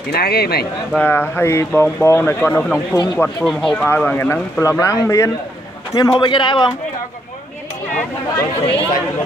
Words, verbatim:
Thì là cái mày và hay bong bong này còn đâu nòng phun quạt phun hộp ai và ngày nắng làm lắng miên miên hộp cái đấy không